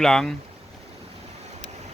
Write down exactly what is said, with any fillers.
lang.